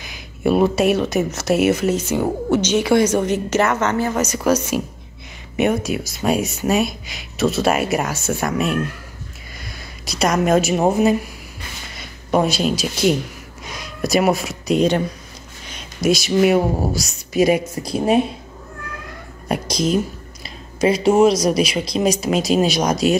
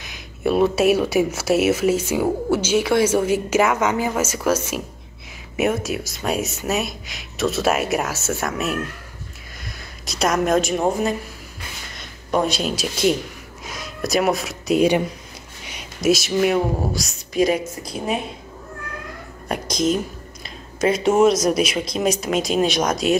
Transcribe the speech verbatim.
Eu lutei, lutei, lutei. Eu falei assim, o, o dia que eu resolvi gravar, minha voz ficou assim. Meu Deus, mas, né? Tudo dá graças, amém. Aqui tá a Mel de novo, né? Bom, gente, aqui eu tenho uma fruteira. Deixo meus pirex aqui, né? Aqui. Verduras eu deixo aqui, mas também tem na geladeira.